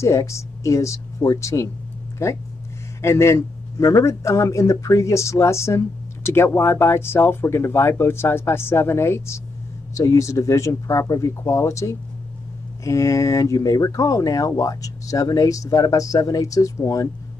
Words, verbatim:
six is fourteen. Okay? And then remember um, in the previous lesson, to get y by itself, we're going to divide both sides by seven eighths. So use the division property of equality. And you may recall now, watch, seven eighths divided by seven eighths is one.